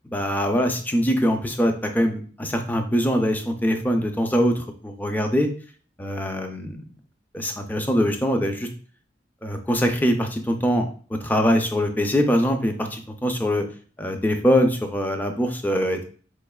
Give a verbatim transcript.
Bah, voilà, si tu me dis qu'en plus, voilà, tu as quand même un certain besoin d'aller sur ton téléphone de temps à autre pour regarder, hem, bah, ce serait intéressant de justement, de juste, heu, consacrer une partie de ton temps au travail sur le P C, par exemple, et une partie de ton temps sur le, heu, téléphone, sur, heu, la bourse, heu